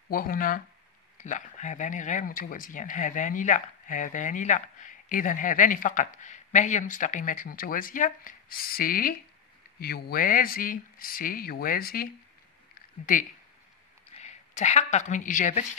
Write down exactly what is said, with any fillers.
وهنا لا، هذان غير متوازيان، هذان لا، هذان لا. إذن هذان فقط. ما هي المستقيمات المتوازية؟ سي يوازي سي يوازي دي. تحقق من إجابتك